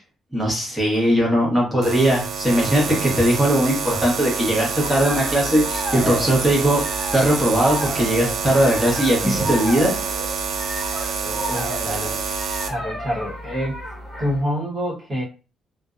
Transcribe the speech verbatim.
No sé, yo no no podría. O sea, imagínate que te dijo algo muy importante de que llegaste tarde a una clase y el profesor te dijo: "Estás reprobado porque llegaste tarde a la clase", y a ti se te olvida. Claro, claro. Charro, charro. Eh, supongo que